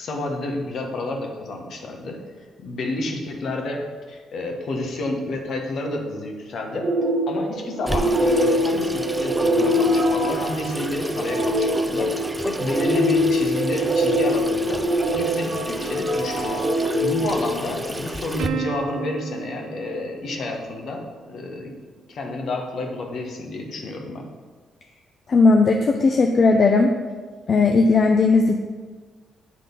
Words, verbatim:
Kısa vadede güzel paralar da kazanmışlardı. Belli şirketlerde e, pozisyon ve title'ları da hızlı yükseldi. Ama hiçbir zaman belirli bir çizgide çizgi alanında yüksek yükselip düşüyor. Bu alanda bu sorunun cevabını verirsen eğer e, iş hayatında e, kendini daha kolay bulabilirsin diye düşünüyorum ben. Tamamdır. Çok teşekkür ederim. Ee, ilgilendiğiniz